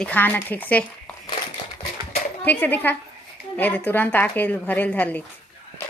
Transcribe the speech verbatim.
दिखाना ठीक से ठीक से दिखा। ये तुरंत आके भरेल धर ली।